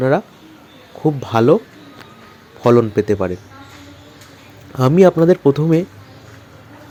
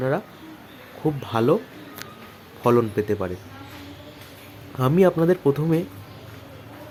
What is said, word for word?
আপনারা খুব ভালো ফলন পেতে পারেন। আমি আপনাদের প্রথমে